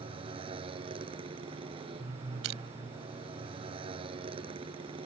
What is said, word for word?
(no speech)